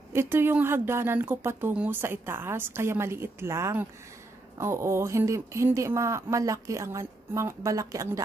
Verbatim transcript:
Ito yung hagdanan ko patungo sa itaas, kaya maliit lang. Oo, hindi hindi ma malaki ang malaki ang